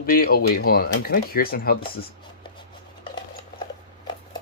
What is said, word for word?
Be oh wait, hold on. I'm kind of curious on how this is.